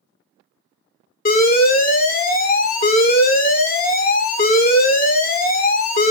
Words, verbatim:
(no speech)